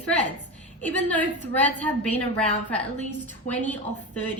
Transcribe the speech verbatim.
Threads. Even though Threads have been around for at least twenty or thirty